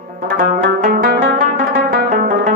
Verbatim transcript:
(no speech)